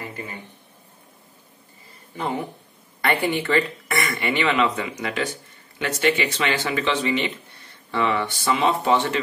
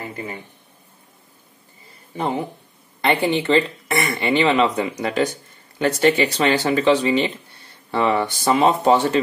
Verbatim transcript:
ninety-nine. Now I can equate any one of them, that is, let's take x minus one because we need uh, sum of positive